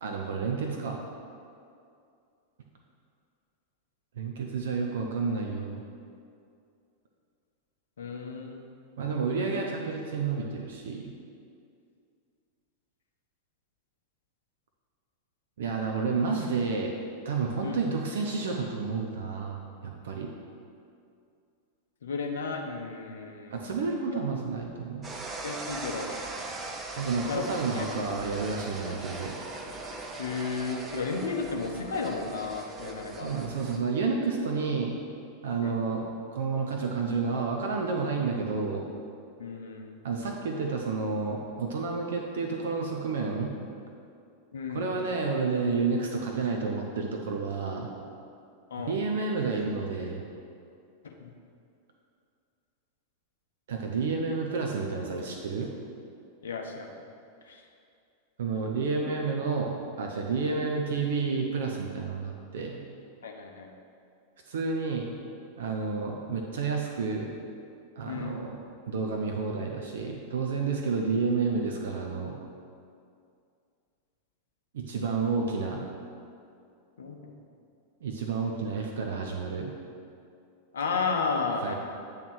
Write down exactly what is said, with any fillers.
あ、でもこれ連結か。連結じゃよくわかんないよ。うーん。まあでも売り上げは着実に伸びてるし。いや、だ俺マジで、多分本当に独占市場だと思うな、やっぱり。潰れな、うーん。あ、潰れることはまずないと思う。でも、多分やっぱやりやすいんだけど。うーん、それ エムビーエス も世界だもんな。そうそうそう、ユーネクストに、あの、今後の価値を感じるのは分からんでもないんだけど、うん、あのさっき言ってたその大人向けっていうところの側面、うん、これはね、俺ね、ユーネクスト勝てないと思ってるところは、ビーエムエム がいるので、なんか ディーエムエム プラスみたいなやつ知ってる？いや、知らない。その ディーエムエム の、あ、違う、ディーエムエムティーブイ プラスみたいなのがあって、はいはいはい、普通に、あの、めっちゃ安く、あの、うん、動画見放題だし、当然ですけど ディーエムエム ですから、あの、一番大きな、うん、一番大きな F から始まる。ああ、はい。